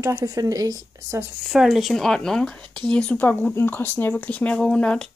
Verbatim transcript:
Dafür finde ich, ist das völlig in Ordnung. Die super guten kosten ja wirklich mehrere hundert.